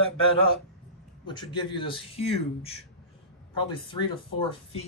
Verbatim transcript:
that bed up, which would give you this huge, probably three to four feet